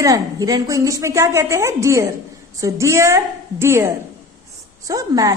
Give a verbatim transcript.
हिरन, हिरन को इंग्लिश में क्या कहते हैं? Dear. So dear, dear. So match